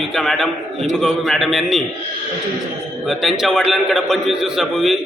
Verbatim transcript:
madam Himgauri madam यांनी त्यांच्या वडिलांकडे पंचवीस दिवसापूर्वी